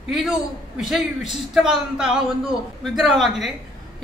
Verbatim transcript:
ಇದು ವಿಶೇಷ ವಿಶಿಷ್ಟವಾದಂತಹ ಒಂದು ವಿಗ್ರಹವಾಗಿದೆ.